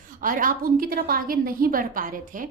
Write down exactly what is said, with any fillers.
और आप उनकी तरफ आगे नहीं बढ़ पा रहे थे,